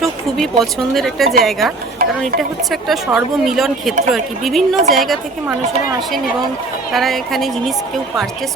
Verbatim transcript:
তো খুবই পছন্দের একটা জায়গা, কারণ এটা হচ্ছে একটা সর্বমিলন ক্ষেত্র আর কি। বিভিন্ন জায়গা থেকে মানুষেরা আসেন এবং তারা এখানে জিনিস কেউ পারচেস